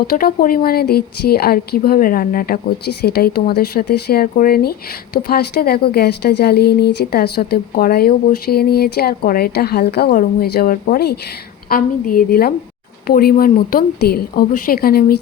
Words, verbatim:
কতটা পরিমাণে দিচ্ছি আর কিভাবে রান্নাটা করছি সেটাই তোমাদের সাথে শেয়ার করে নিই। তো ফার্স্টে দেখো গ্যাসটা জ্বালিয়ে নিয়েছি, তার সাথে কড়াইও বসিয়ে নিয়েছি। আর কড়াইটা হালকা গরম হয়ে যাওয়ার পরেই আমি দিয়ে দিলাম পরিমাণ মতন তেল। অবশ্যই এখানে আমি